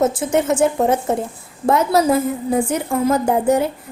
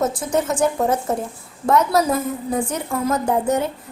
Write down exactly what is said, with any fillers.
પંચોતેર હજાર પરત કર્યા. બાદમાં નઝીર અહમદ દાદરે